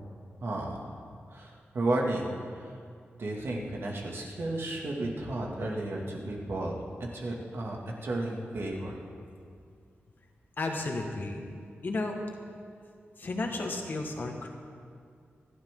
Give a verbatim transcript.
Ah, rewarding. Do you think financial skills should be taught earlier to people enter, uh, entering labor? Absolutely. You know, financial skills are